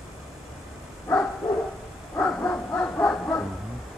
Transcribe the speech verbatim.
(no speech)